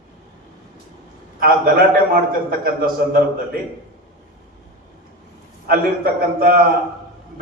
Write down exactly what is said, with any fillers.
ಆ ಗಲಾಟೆ ಮಾಡ್ತಿರ್ತಕ್ಕಂಥ ಸಂದರ್ಭದಲ್ಲಿ ಅಲ್ಲಿರ್ತಕ್ಕಂಥ